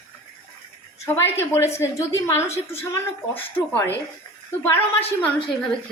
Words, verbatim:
সবাইকে বলেছিলেন যদি মানুষ একটু সামান্য কষ্ট করে তো বারো মাসই মানুষ এইভাবে